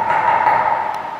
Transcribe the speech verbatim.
(no speech)